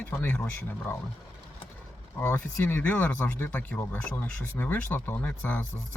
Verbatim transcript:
вони гроші не брали. Офіційний дилер завжди так і робить. Якщо у них щось не вийшло, то вони це, це